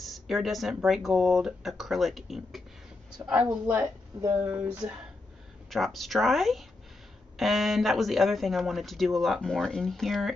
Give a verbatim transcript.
Iridescent Bright Gold acrylic ink. So I will let those drops dry. And that was the other thing I wanted to do a lot more in here,